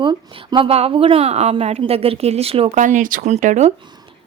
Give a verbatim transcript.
మా బాబు కూడా ఆ మేడం దగ్గరికి వెళ్ళి శ్లోకాలు నేర్చుకుంటాడు.